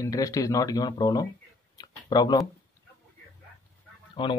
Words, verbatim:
interest is not given problem. Problem on